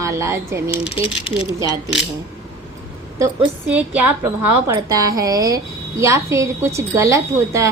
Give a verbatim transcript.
माला जमीन पे गिर जाती है तो उससे क्या प्रभाव पड़ता है या फिर कुछ गलत होता है।